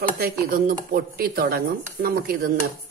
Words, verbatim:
അപ്പോഴത്തേക്ക് ഇതൊന്ന് പൊട്ടി തുടങ്ങും. നമുക്കിത് നിർത്താം.